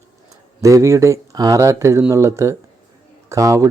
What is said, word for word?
ദേവിയുടെ ആറാട്ടെഴുന്നള്ളത്ത് കാവടി